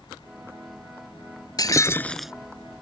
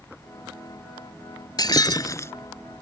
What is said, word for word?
(no speech)